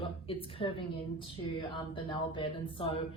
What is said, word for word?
It's curving into um, the nail bed, and so